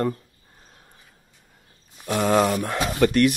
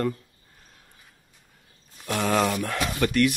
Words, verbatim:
Um, but these